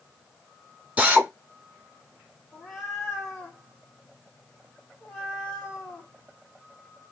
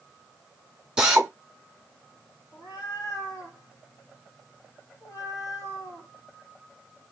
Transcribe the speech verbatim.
(no speech)